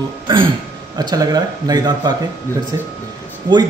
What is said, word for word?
अच्छा लग रहा है नए दांत पाके फिर से। कोई